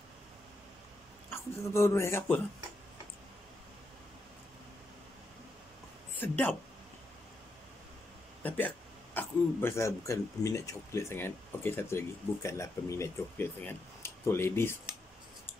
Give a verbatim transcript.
Aku tahu dulu kapur. Sedap. Tapi aku, aku berasa bukan peminat coklat sangat. Okey, satu lagi, bukanlah peminat coklat sangat. So ladies,